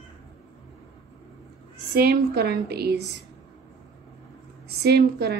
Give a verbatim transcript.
same current is same current